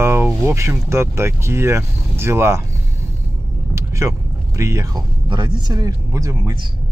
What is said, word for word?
В общем-то, такие дела. Все, приехал до родителей, будем мыть